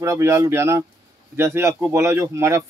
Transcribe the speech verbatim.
पूरा बाजार लुधियाना। जैसे आपको बोला जो हमारा